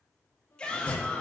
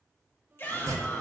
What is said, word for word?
(no speech)